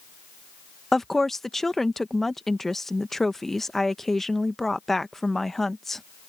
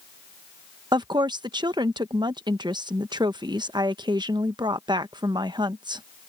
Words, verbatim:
Of course, the children took much interest in the trophies I occasionally brought back from my hunts.